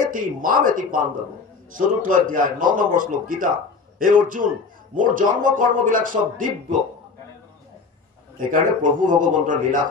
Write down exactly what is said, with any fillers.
মামেতি পাণ্ডব চতুৰ্থ অধ্যায় ন নম্বৰ শ্লোক গীতা। হে অৰ্জুন, মোৰ জন্ম কৰ্মবিলাক চব দিব্য, সেইকাৰণে প্ৰভু ভগৱন্তৰ লীলা